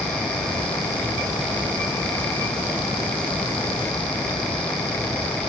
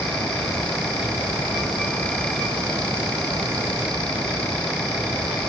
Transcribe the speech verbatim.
(no speech)